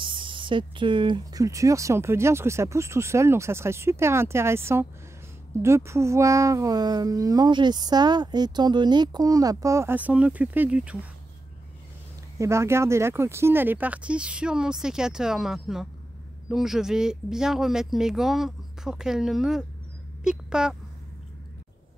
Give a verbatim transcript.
cette culture, si on peut dire, parce que ça pousse tout seul. Donc ça serait super intéressant de pouvoir euh, manger ça, étant donné qu'on n'a pas à s'en occuper du tout. Et bien regardez, la coquine, elle est partie sur mon sécateur maintenant. Donc je vais bien remettre mes gants pour qu'elle ne me pique pas.